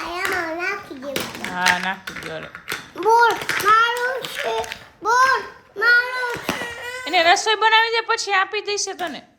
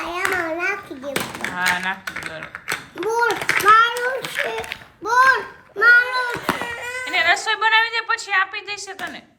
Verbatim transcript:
આમાં નાખી દેવું. હા નાખી દો. બોલ મારું છે બોલ મારું. એને રસોઈ બનાવી દે પછી આપી દઈશ તને.